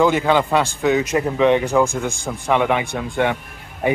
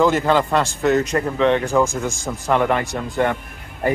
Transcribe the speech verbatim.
all your kind of fast food, chicken burgers, also there's some salad items. Um,